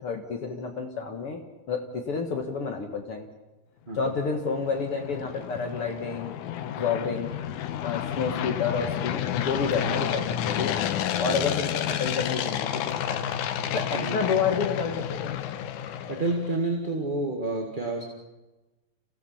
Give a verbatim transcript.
Third तीसरे दिन अपन शाम में, तीसरे दिन सुबह सुबह मनाली पहुँच जाएंगे। चौथे दिन सोंग वैली जाएंगे जहाँ पे पैराग्लाइडिंग, ड्रॉपिंग, स्नो स्कूटर और जो भी करना है कर सकते हैं। और अगर एक्स्ट्रा दो आठ दिन निकाल सकते हैं। अटल टनल तो वो आ, क्या